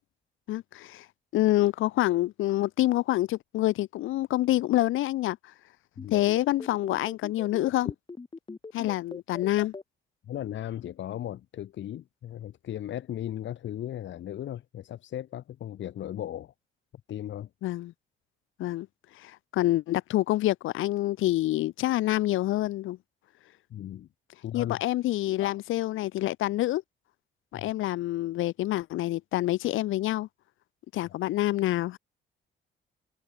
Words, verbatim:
Ừm, ừm, có khoảng ừm, một team có khoảng chục người thì cũng công ty cũng lớn đấy anh nhỉ? Thế văn phòng của anh có nhiều nữ không? Hay là toàn nam? Nó là nam, chỉ có một thư ký ờ, kiêm admin các thứ là nữ thôi, để sắp xếp các cái công việc nội bộ của team thôi. Vâng, vâng. Còn đặc thù công việc của anh thì chắc là nam nhiều hơn đúng không? Ừ. Như bọn Nam. em thì làm sale này thì lại toàn nữ. Bọn em làm về cái mảng này thì toàn mấy chị em với nhau. Chả có bạn nam nào.